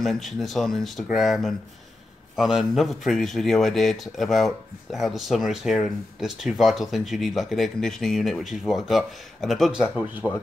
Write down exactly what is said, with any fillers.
mentioned this on Instagram and on another previous video I did about how the summer is here and there's two vital things you need, like an air conditioning unit, which is what I got, and a bug zapper, which is what I